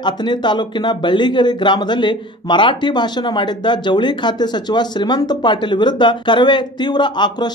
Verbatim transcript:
ಅಥಣಿ ತಾಲೂಕಿನ ಬಳ್ಳಿಗೆರೆ ಗ್ರಾಮದಲ್ಲಿ ಮರಾಠಿ ಭಾಷಣ ಮಾಡಿದ್ದ ಜವಳಿ ಖಾತೆ ಸಚಿವ ಶ್ರೀಮಂತ ಪಾಟೀಲ್ ವಿರುದ್ಧ ಕರವೇ ತೀವ್ರ ಆಕ್ರೋಶ